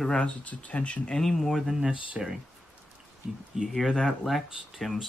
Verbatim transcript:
arouse its attention any more than necessary. You, you hear that, Lex? Tim's